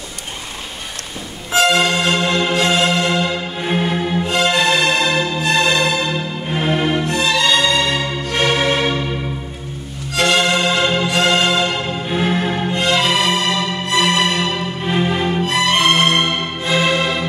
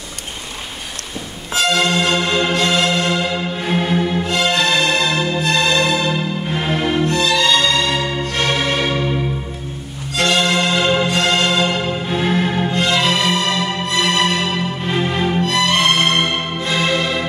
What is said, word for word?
(no speech)